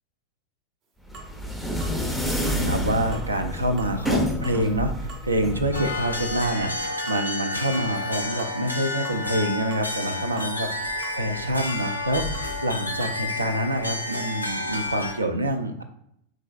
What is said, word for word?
ครับว่าการเข้ามาของเพลงเนาะเพลงช่วยเก็บผ้าเช็ดหน้าเนี่ยมันมันเข้ามาพร้อมกับไม่ใช่แค่เป็นเพลงใช่ไหมครับแต่มันเข้ามาพร้อมกับแฟชั่นเนาะแล้วหลังจากเหตุการณ์นั้นนะครับมันมีความเกี่ยวเนื่อง